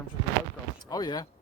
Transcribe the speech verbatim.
Oh yeah.